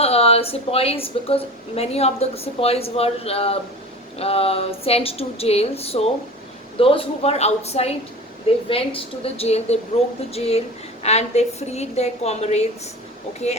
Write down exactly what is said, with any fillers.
uh, sepoys, because many of the sepoys were uh, uh, sent to jail. So those who were outside, they went to the jail, they broke the jail and they freed their comrades. Okay,